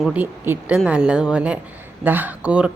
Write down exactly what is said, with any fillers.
കൂടി ഇട്ട് നല്ലതുപോലെ ദാ കൂർ